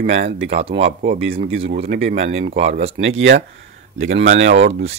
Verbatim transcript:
मैं दिखाता हूँ आपको। अभी इनकी ज़रूरत नहीं, भाई मैंने इनको हार्वेस्ट नहीं किया, लेकिन मैंने और दूसरी